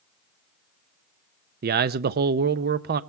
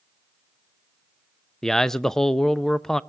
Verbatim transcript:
The eyes of the whole world were upon